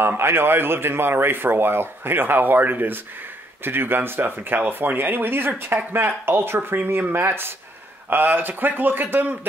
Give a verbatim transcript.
Um, I know, I lived in Monterey for a while. I know how hard it is to do gun stuff in California. Anyway, these are TechMat Ultra Premium mats. Uh, it's a quick look at them.